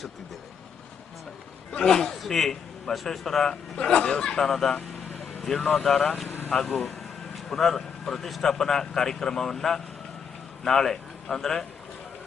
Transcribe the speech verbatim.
ಶ್ರೀ ಬಸವೇಶ್ವರ ದೇವಸ್ಥಾನದ ಜೀರ್ಣೋದ್ಧಾರ ಹಾಗೂ ಪುನರ್ ಪ್ರತಿಷ್ಠಾಪನಾ ಕಾರ್ಯಕ್ರಮವನ್ನು ನಾಳೆ ಅಂದರೆ